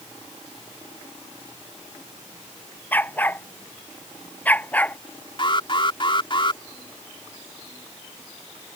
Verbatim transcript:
(no speech)